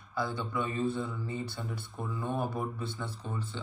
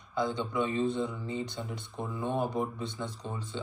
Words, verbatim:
அதுக்கப்புறம் user needs and it's goal, know about business goals,